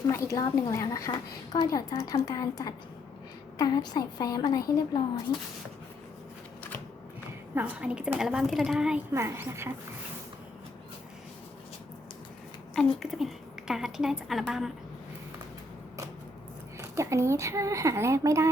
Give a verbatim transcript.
มาอีกรอบหนึ่งแล้วนะคะก็เดี๋ยวจะทำการจัดการ์ดใส่แฟ้มอะไรให้เรียบร้อยเนาะอันนี้ก็จะเป็นอัลบั้มที่เราได้มานะคะอันนี้ก็จะเป็นการ์ดที่ได้จากอัลบั้มเดี๋ยวอันนี้ถ้าหาแรกไม่ได้